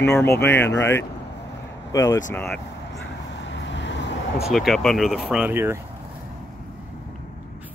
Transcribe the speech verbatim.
Normal van, right? Well, it's not. Let's look up under the front here.